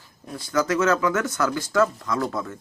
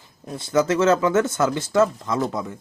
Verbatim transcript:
যাতে করে আপনাদের সার্ভিসটা ভালো পাবে।